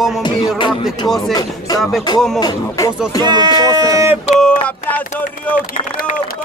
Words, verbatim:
Como mi rap descoce, sabe cómo, vos sos solo un pose. ¡Tiempo! ¡Aplauso Río Quilombo!